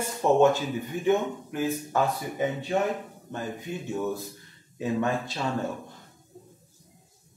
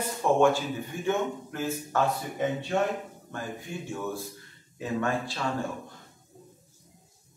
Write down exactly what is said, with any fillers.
Thanks for watching the video. Please, as you enjoy my videos in my channel,